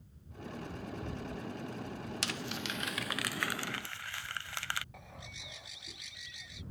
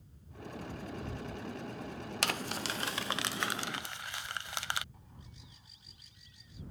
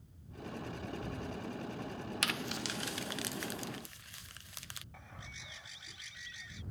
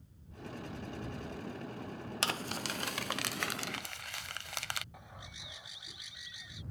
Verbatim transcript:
(no speech)